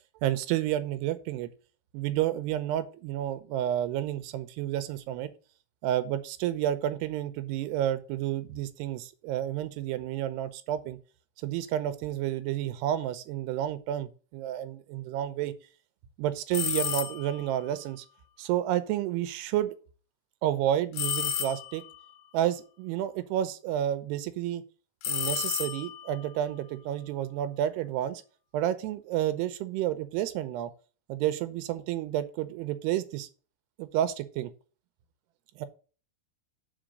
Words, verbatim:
and still we are neglecting it. We don't we are not, you know uh, learning some few lessons from it, uh, but still we are continuing to the uh, to do these things uh, eventually, and we are not stopping. So these kind of things will really harm us in the long term, uh, and in the long way, but still we are not learning our lessons. So I think we should avoid using plastic, as you know it was uh, basically necessary at the time. The technology was not that advanced, but I think uh, there should be a replacement now. Uh, there should be something that could replace this uh, plastic thing. Yeah.